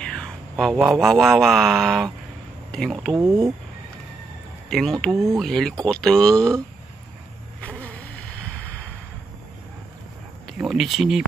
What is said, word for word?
Wow, wow, wow, wow, wow. Tengok tu. Tengok tu, helikopter. Tengok di sini.